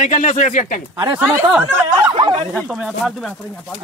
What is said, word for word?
निकलने से अरे सुनो तो